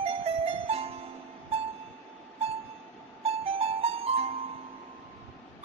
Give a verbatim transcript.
(no speech)